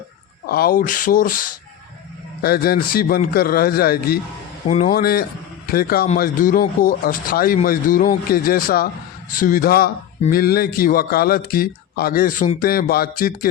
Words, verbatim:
Outsource agency बनकर रह जाएगी। उन्होंने ठेका मजदूरों को अस्थाई मजदूरों के जैसा सुविधा मिलने की वकालत की। आगे सुनते हैं बातचीत के